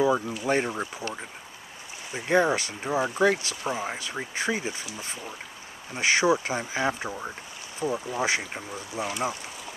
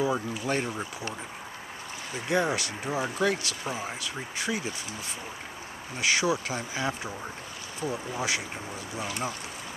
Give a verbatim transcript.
Gordon later reported, "The garrison, to our great surprise, retreated from the fort, and a short time afterward, Fort Washington was blown up."